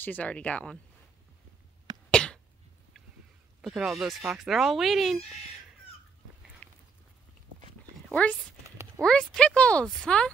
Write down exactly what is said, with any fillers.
She's already got one. Look at all those foxes. They're all waiting. Where's, where's Pickles, huh?